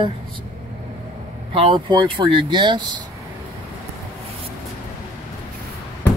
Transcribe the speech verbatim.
PowerPoints for your guests.